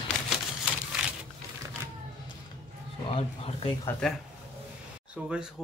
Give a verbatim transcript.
आज बाहर का ही खाते हैं। So guys